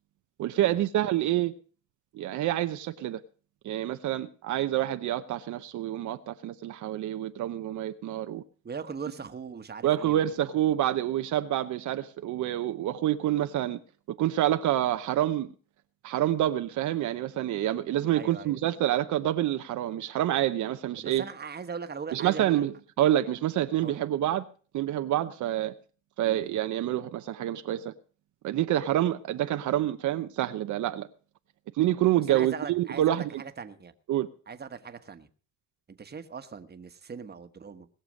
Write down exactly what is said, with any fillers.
والفئه دي سهل ايه يعني، هي عايزه الشكل ده، يعني مثلا عايزه واحد يقطع في نفسه ويقوم مقطع في الناس اللي حواليه ويضربهم بميه نار و... وياكل ورث اخوه ومش عارف وياكل ايه. ورث اخوه بعد ويشبع مش عارف و- واخوه يكون مثلا ويكون في علاقه حرام حرام دبل، فاهم يعني مثلا يعني لازم يكون ايوه في ايوه المسلسل علاقه دبل الحرام، مش حرام عادي يعني مثلا مش بس انا ايه عايز اقول لك على وجهه، مش عايز اقول مثلا هقول لك مش مثلا اتنين بيحبوا بعض اتنين بيحبوا بعض ف فيعني يعملوا مثلا حاجه مش كويسه، دي كده حرام، ده كان حرام فاهم سهل ده، لا لا اتنين يكونوا بس انا عايز اخدك متجوزين عايز كل اخدك واحد لحاجه تانية، يقول. عايز اخدك لحاجه تانية. انت شايف اصلا ان السينما او الدراما